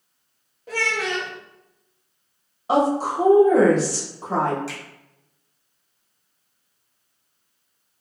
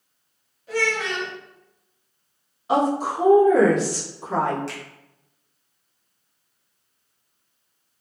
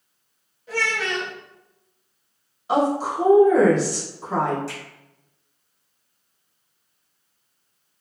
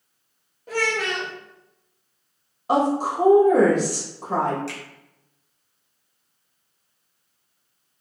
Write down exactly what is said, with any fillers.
Of course, cried